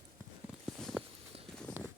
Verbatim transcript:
(no speech)